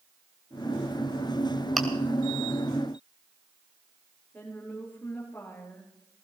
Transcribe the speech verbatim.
Then remove from the fire